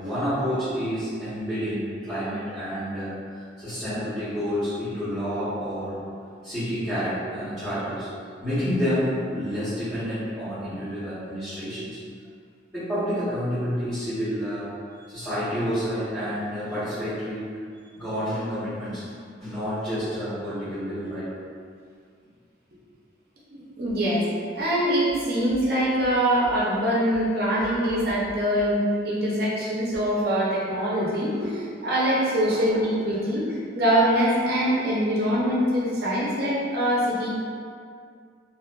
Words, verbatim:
One approach is embedding climate and uh, sustainability goals into law or city charac- uh, charters, making them less dependent on individual administrations. Like public accountability, civil uh, society oversight, and uh, participatory government commitments, not just a political will, right? Yes, and it seems like uh, urban planning is at the in- intersections of uh, technology, uh, like social equity, governance, and environmental science, like uh, city